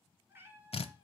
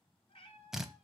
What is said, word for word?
(no speech)